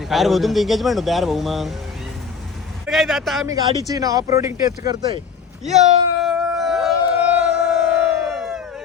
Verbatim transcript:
अरे भाऊ तुमचं एंगेजमेंट होतं यार भाऊ. मग काय आता आम्ही गाडीची ना ऑफ रोडिंग टेस्ट करतोय. यो